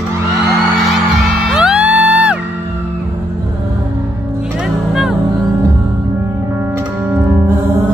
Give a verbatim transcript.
(no speech)